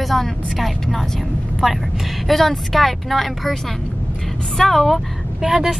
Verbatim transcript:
It was on Skype, not Zoom, whatever. It was on Skype, not in person. So we had this